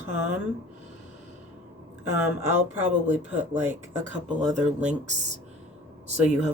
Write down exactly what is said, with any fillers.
com. Um, I'll probably put like a couple other links so you have